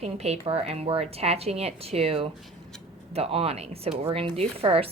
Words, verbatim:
paper and we're attaching it to the awning. So what we're going to do first